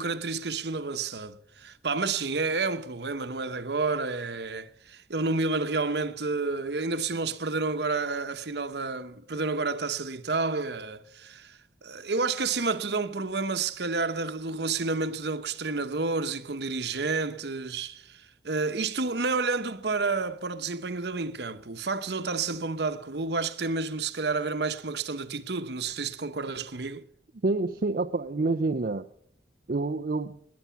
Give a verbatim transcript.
características de segundo avançado. Pá, mas sim, é, é um problema, não é de agora. É... Ele no Milan realmente, ainda por cima eles perderam agora a, a final da. Perderam agora a Taça de Itália. Eu acho que acima de tudo é um problema, se calhar, do relacionamento dele com os treinadores e com dirigentes. Uh, isto nem olhando para, para o desempenho dele em campo. O facto de ele estar sempre a mudar de clube, acho que tem mesmo, se calhar, a ver mais com uma questão de atitude. Não sei se tu concordas comigo. Sim, sim, opa, imagina. Eu, eu